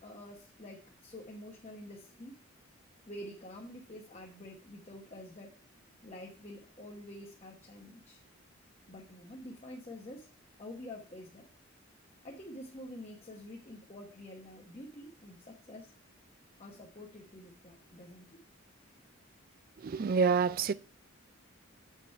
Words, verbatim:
uh, like so emotional in the sea, where he calmly face heartbreak without us that life will always have challenge. But what defines us is how we have faced them. I think this movie makes us rethink what real uh, beauty and success are supported to look like, doesn't it? Yeah, absolutely.